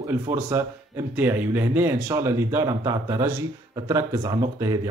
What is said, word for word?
الفرصه متاعي. ولهنا ان شاء الله الاداره نتاع الترجي تركز على النقطه هذه.